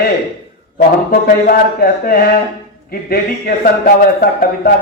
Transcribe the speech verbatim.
तो हम तो कई बार कहते हैं कि डेडिकेशन का वैसा कविता